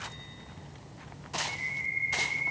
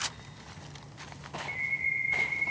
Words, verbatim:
(no speech)